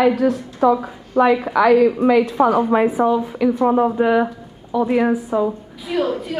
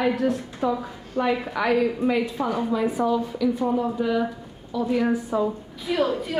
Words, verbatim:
I just talk like I made fun of myself in front of the audience, so...